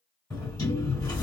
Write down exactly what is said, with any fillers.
(no speech)